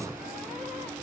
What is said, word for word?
(no speech)